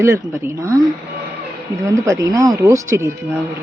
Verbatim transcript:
இதில் இருக்குன்னு பார்த்தீங்கன்னா இது வந்து பார்த்தீங்கன்னா ரோஸ் செடி இருக்குங்க. ஒரு